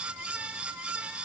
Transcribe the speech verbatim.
(no speech)